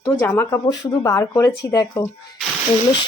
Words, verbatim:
তো জামা কাপড় শুধু বার করেছি, দেখো এগুলো